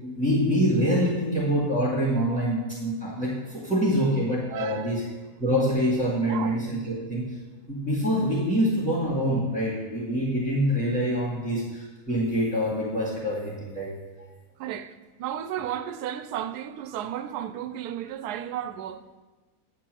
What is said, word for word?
we we rarely think about ordering online. Uh, like f- food is okay, but uh, these groceries or med- medicines, everything. Before we, we used to go on our own, right? We, we didn't rely on these Blinkit or Big Basket or anything, right? Correct. Now, if I want to send something to someone from two kilometers, I will not go.